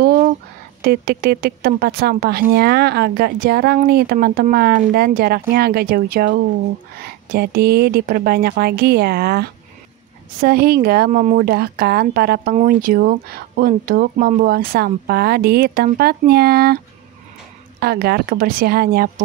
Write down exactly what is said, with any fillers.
titik-titik tempat sampahnya agak jarang nih teman-teman, dan jaraknya agak jauh-jauh. Jadi diperbanyak lagi ya, sehingga memudahkan para pengunjung untuk membuang sampah di tempatnya agar kebersihannya pun